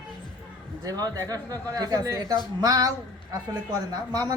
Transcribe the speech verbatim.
যেভাবে দেখাশোনা করে আসলে এটা মা আসলে করে না, মা